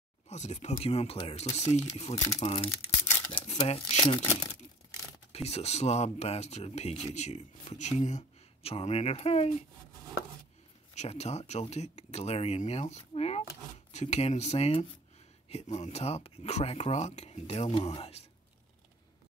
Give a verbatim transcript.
Positive Pokemon players. Let's see if we can find that fat, chunky piece of slob bastard Pikachu. Pochina, Charmander, hey! Chatot, Joltik, Galarian Meowth, meow. Toucannon Sam, Hitmontop, and Crackrock, and Delmise.